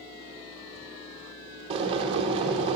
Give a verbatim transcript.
(no speech)